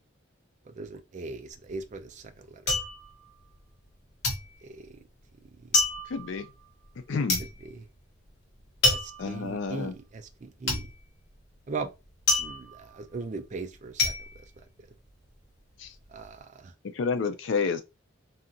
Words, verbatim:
But there's an A, so the A is probably the second letter. A, T. Could be. Could be. S T E. S T E. How about... Nah, I was going to do paste for a second, but that's not good. Uh, it could end with K as